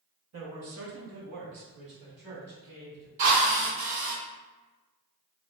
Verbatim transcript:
There were certain good works which the Church gave to